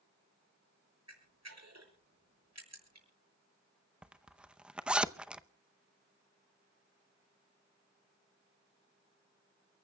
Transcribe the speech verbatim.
(no speech)